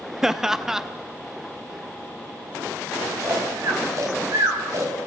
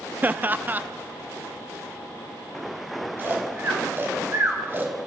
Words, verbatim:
(no speech)